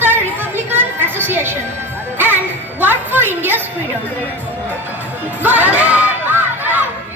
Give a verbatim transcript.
the Republican Association and work for India's freedom.